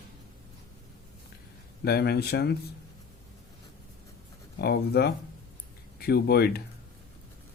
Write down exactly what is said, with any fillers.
dimensions of the cuboid.